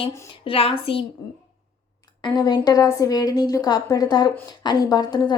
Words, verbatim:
రాసి ఆయన వెంట రాసి వేడి నీళ్ళు కాపెడతారు అని భర్తను